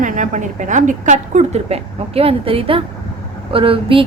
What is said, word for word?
நான் என்ன பண்ணியிருப்பேன்னா அப்படி கட் கொடுத்துருப்பேன். ஓகேவா, அந்த தெரியுதா, ஒரு வி